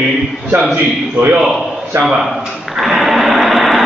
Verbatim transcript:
与相距左右相反。